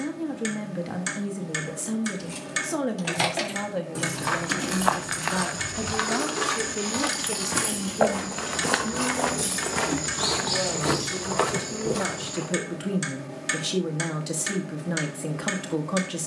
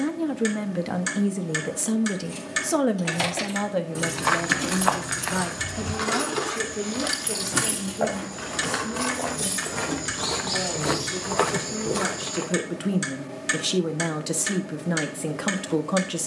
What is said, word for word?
Now I've remembered uneasily that somebody, Solomon or some other who loved the Lord and needed his life, had remarked that the lips of a strange woman it would be too much to put between them if she were now to sleep of nights in comfortable consciousness.